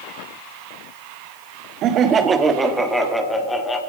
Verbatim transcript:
(no speech)